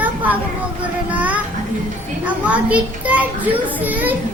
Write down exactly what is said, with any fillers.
பார்க்க போகிறேன்னா நம்ம கிட்கேட் ஜூஸ்